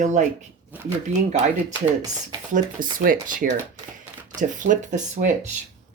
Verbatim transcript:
feel like you're being guided to flip the switch here, to flip the switch.